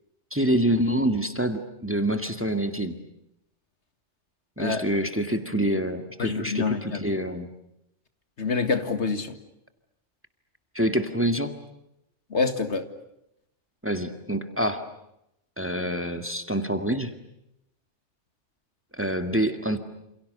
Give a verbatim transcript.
Quel est le nom du stade de Manchester United? Allez, je Euh, te, je te fais tous les, euh, je Moi, je te, veux je te bien fais les toutes les, quatre. euh, Je veux bien les quatre propositions. tu as les quatre propositions? Ouais, s'il te plaît. Vas-y. Donc A, euh, Stamford Bridge. Euh, B,